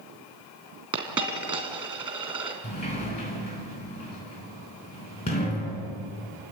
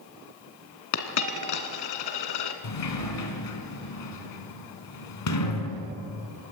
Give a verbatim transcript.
(no speech)